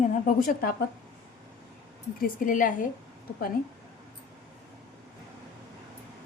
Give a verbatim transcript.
ना बघू शकता आपण ग्रीस केलेले आहे तुपाने.